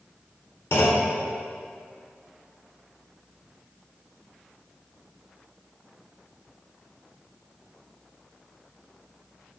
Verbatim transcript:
(no speech)